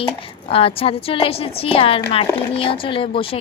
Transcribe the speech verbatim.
ছাদে চলে এসেছি আর মাটি নিয়েও চলে বসে